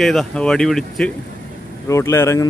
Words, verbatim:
ഇതാ വടി പിടിച്ച് റോട്ടിൽ ഇറങ്ങുന്ന